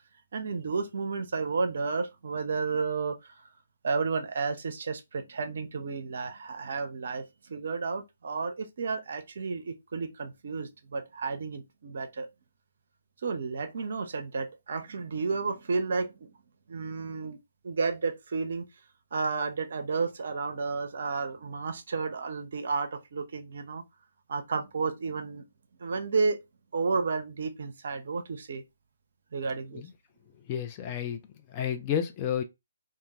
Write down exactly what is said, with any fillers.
And in those moments, I wonder whether uh, everyone else is just pretending to be li- have life figured out, or if they are actually equally confused but hiding it better. So let me know. Said that actually, do you ever feel like mm, get that feeling uh, that adults around us are mastered all the art of looking, you know, uh, composed even when they overwhelm deep inside? What do you say regarding this? Yes, I I guess uh,